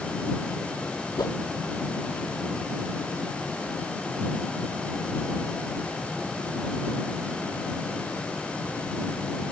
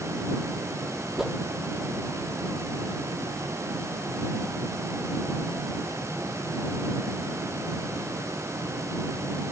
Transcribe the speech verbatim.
(no speech)